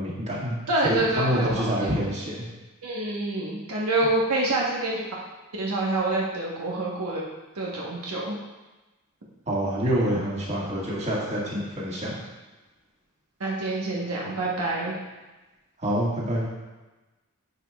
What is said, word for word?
敏感，所以对对对，他们的东西才会偏咸。嗯嗯嗯，感觉我可以下次跟你好好介绍一下我在德国喝过的各种酒。好啊，因为我也很喜欢喝酒，下次再听你分享。那今天先这样，拜拜。好，拜拜。